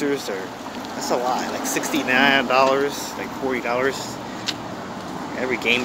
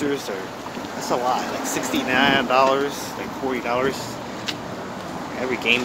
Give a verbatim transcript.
Or that's a lot, like sixty-nine dollars, like forty dollars. Every game